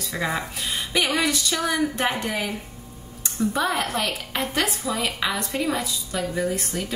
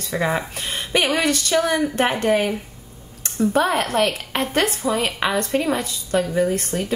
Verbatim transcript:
just forgot. But yeah, we were just chilling that day. But like at this point I was pretty much like really sleep